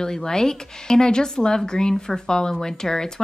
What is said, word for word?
really like. And I just love green for fall and winter. It's one